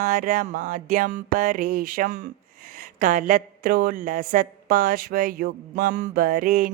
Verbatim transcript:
माद्यं परेशं कलत्रोल्लसत्पार्श्वयुग्मं वरेण्यं